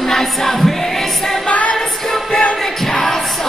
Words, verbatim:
Nice out here, it's that minus scoop in the castle.